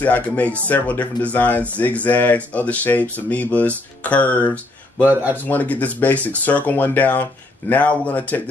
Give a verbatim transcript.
I could make several different designs, zigzags, other shapes, amoebas, curves, but I just want to get this basic circle one down. Now we're going to take